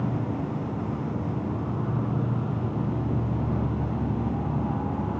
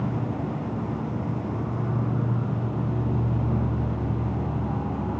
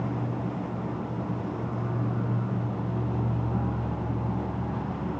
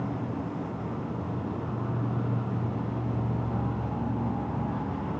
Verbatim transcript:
(no speech)